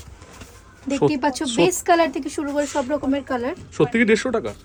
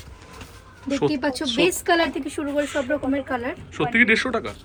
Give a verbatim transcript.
দেখতেই পাচ্ছ base colour থেকে শুরু করে সব রকমের কালার। সত্যি কি দেড়শো টাকা?